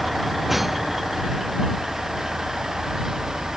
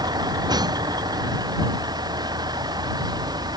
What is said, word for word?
(no speech)